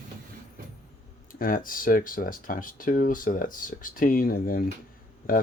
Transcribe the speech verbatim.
And that's six, so that's times two, so that's sixteen, and then